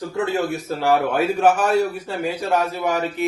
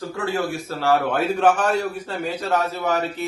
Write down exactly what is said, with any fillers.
శుక్రుడు యోగిస్తున్నారు. ఐదు గ్రహాలు యోగిస్తున్న మేషరాశి వారికి